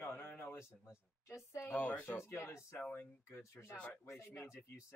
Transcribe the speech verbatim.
No, no, no, no, listen, listen. Just say... Oh, Merchant's so... Guild yeah. is selling goods for... No, wait, which means no. if you say...